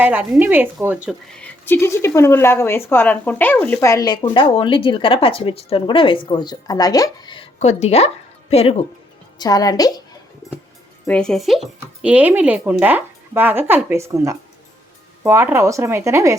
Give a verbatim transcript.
ఉల్లిపాయలు అన్నీ వేసుకోవచ్చు. చిటి చిటి పునుగుల్లాగా వేసుకోవాలనుకుంటే ఉల్లిపాయలు లేకుండా ఓన్లీ జీలకర్ర పచ్చిమిర్చితో కూడా వేసుకోవచ్చు. అలాగే కొద్దిగా పెరుగు చాలా అండి వేసేసి ఏమీ లేకుండా బాగా కలిపేసుకుందాం. వాటర్ అవసరమైతేనే వేసుకో